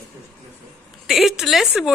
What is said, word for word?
tasteless